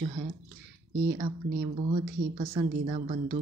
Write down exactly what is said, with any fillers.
जो है ये अपने बहुत ही पसंदीदा बंदूक